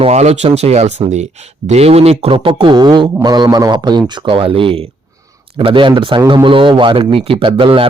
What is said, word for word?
మనం ఆలోచన చేయాల్సింది దేవుని కృపకు మనల్ని మనం అప్పగించుకోవాలి. ఇక్కడ అదే అంటే సంఘములో వారికి పెద్దలను